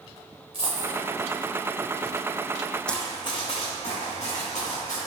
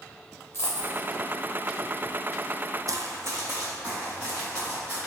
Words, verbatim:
(no speech)